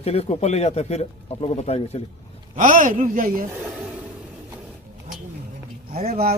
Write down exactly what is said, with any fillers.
चलिए उसको ऊपर ले जाते हैं, फिर आप लोग को बताएंगे। चलिए हाँ रुक जाइए। अरे भाई